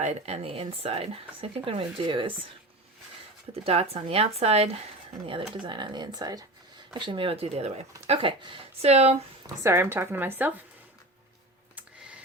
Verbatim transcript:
and the inside. So I think what I'm going to do is put the dots on the outside and the other design on the inside. Actually, maybe I'll do it the other way. Okay, so sorry, I'm talking to myself.